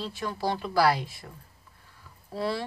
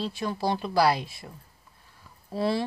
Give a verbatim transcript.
vinte e um ponto baixo, um